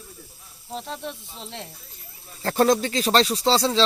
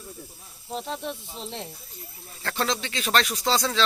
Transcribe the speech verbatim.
কথা তো চলে। এখন অবধি কি সবাই সুস্থ আছেন?